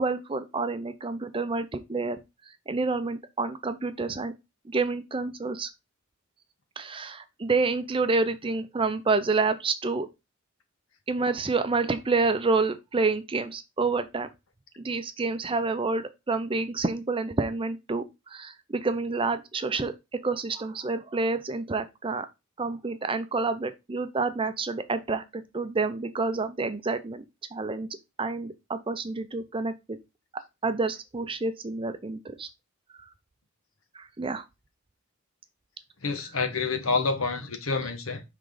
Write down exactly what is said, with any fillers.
mobile phone or in a computer multiplayer environment on computers and gaming consoles. They include everything from puzzle apps to immersive multiplayer role playing games. Over time, these games have evolved from being simple entertainment to becoming large social ecosystems where players interact, co- compete, and collaborate. Youth are naturally attracted to them because of the excitement, challenge, and opportunity to connect with others who share similar interests. Yeah. Yes, I agree with all the points which you have mentioned.